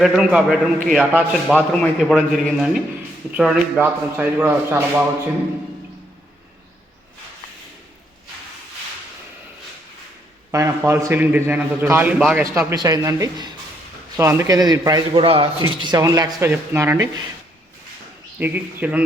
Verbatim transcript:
బెడ్రూమ్కి ఆ బెడ్రూమ్కి అటాచ్డ్ బాత్రూమ్ అయితే ఇవ్వడం జరిగిందండి. చూడండి బాత్రూమ్ సైజ్ కూడా చాలా బాగా వచ్చింది. పైన ఫాల్ సీలింగ్ డిజైన్ అంతా ఖాళీ బాగా ఎస్టాబ్లిష్ అయిందండి. సో అందుకనే దీని ప్రైస్ కూడా సిక్స్టీ సెవెన్ ల్యాక్స్గా చెప్తున్నారండి. ఇది చిల్డ్రన్